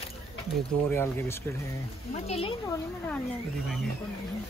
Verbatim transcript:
ये दो रियाल के बिस्किट हैं, बड़ी महंगी।